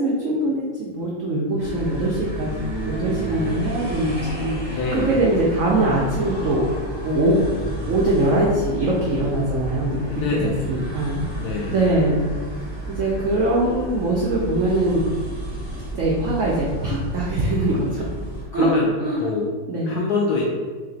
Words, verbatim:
충분했지. 뭘 또 일곱 시간, 여덟 시까지, 여덟 시간을 해야 되는지. 네. 그렇게 되면 이제 다음날 아침에 또 오, 오전 열한 시 이렇게 일어나잖아요. 네. 됐으니까. 네. 네. 이제 그런 모습을 보면은 이제 화가 이제 팍 나게 되는 거죠. 그러면 뭐 네. 한 번도